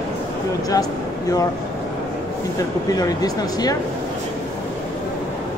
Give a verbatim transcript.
You adjust your interpupillary distance here.